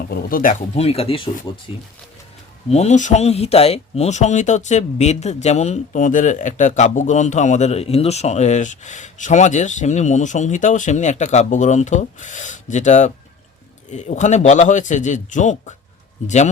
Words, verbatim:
করবো। তো দেখো ভূমিকা দিয়ে শুরু করছি। মনুসংহিতায়, মনুসংহিতা হচ্ছে বেদ যেমন তোমাদের একটা কাব্যগ্রন্থ আমাদের হিন্দু সমাজের, সেমনি মনুসংহিতাও সেমনি একটা কাব্যগ্রন্থ, যেটা ওখানে বলা হয়েছে যে যোগ যেমন